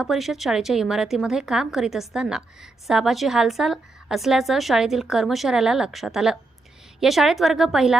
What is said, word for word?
परिषद शाळेच्या इमारतीमध्ये काम करीत असताना सापाची हालचाल असल्याचं शाळेतील कर्मचाऱ्याला लक्षात आलं। या शाळेत वर्ग पहिला